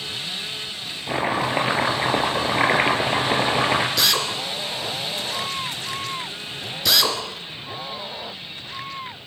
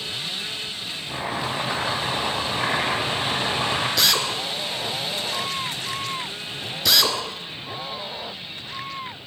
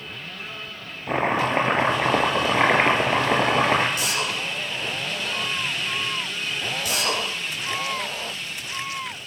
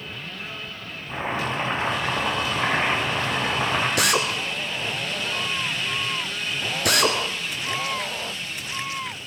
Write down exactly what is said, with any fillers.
(no speech)